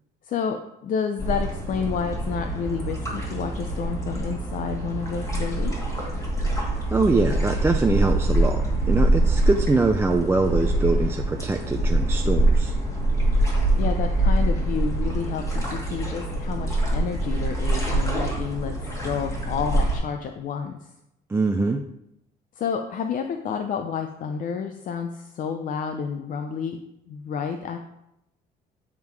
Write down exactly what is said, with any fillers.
So, does that explain why it's not really risky to watch a storm from inside when a risk really? Oh yeah, that definitely helps a lot. You know, it's good to know how well those buildings are protected during storms. Yeah, that kind of view really helps us to see just how much energy there is when lightning lets go of all that charge at once. Mm-hmm. So, have you ever thought about why thunder sounds so loud and rumbly right at